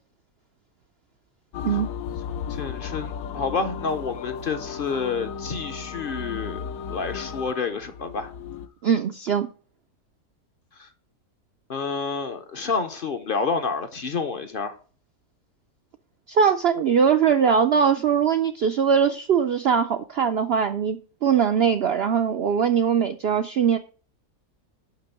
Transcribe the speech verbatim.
健身，好吧，那我们这次继续来说这个什么吧。嗯，行。嗯、呃，上次我们聊到哪儿了？提醒我一下。上次你就是聊到说，如果你只是为了数字上好看的话，你不能那个。然后我问你，我每周要训练